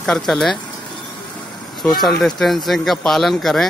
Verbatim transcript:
कर चलें, social distancing का पालन करें।